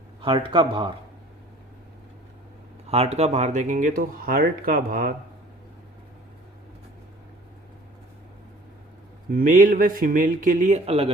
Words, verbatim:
heart का भार, heart का भार देखेंगे तो हार्ट का भार मेल व फीमेल के लिए अलग